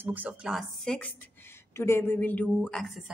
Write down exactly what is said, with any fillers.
books of class sixth. Today we will do exercise